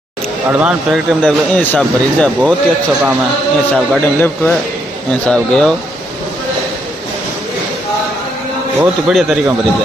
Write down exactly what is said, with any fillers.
Advance factory में देख लो ये साहब भरी जाए बहुत ही अच्छा काम है। ये साहब गाड़ी में लिफ्ट हुए ये साहब गयो बहुत ही बढ़िया तरीका भरी जाए।